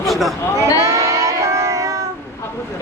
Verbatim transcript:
봅시다. 네.